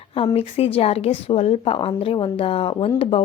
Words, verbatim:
mixie ಜಾರ್ಗೆ ಸ್ವಲ್ಪ ಅಂದರೆ ಒಂದು ಒಂದು ಬೌಲ್